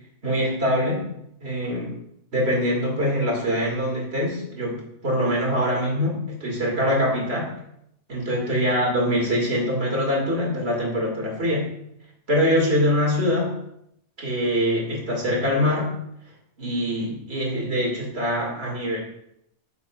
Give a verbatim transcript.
muy estable, eh, dependiendo pues en la ciudad en donde estés. Yo por lo menos ahora mismo estoy cerca de la capital, entonces estoy a dos mil seiscientos metros de altura, entonces la temperatura es fría. Pero yo soy de una ciudad que está cerca al mar y, y de hecho está a nivel.